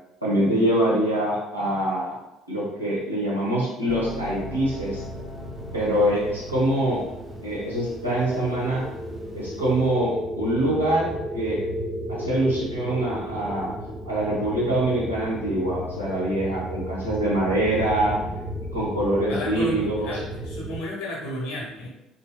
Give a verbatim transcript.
También te llevaría a lo que le llamamos los Haitises, pero es como, eh, eso está en Samaná, es como un lugar que hace alusión a, a- a la República Dominicana antigua, o sea, la vieja, con casas de madera, con A colores la colon- a- vívidos. supongo yo que a la colonial, ¿eh?